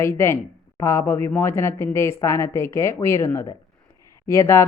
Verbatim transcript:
വൈദൻ പാപവിമോചനത്തിൻ്റെ സ്ഥാനത്തേക്ക് ഉയരുന്നത്. യഥാർത്ഥ